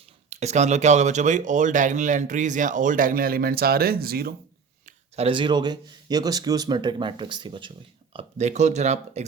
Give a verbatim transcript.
इसका मतलब क्या होगा बच्चों भाई, ऑल डायगोनल एंट्रीज या all diagonal elements are zero, सारे जीरो हो गए। ये कोई स्क्यू सिमेट्रिक मैट्रिक्स थी बच्चों भाई। अब देखो जरा आप